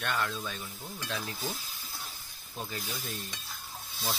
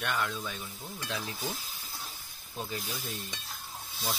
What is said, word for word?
आलू बैगन को डाली को पकई दियो